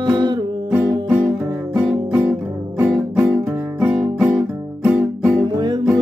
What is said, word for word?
(no speech)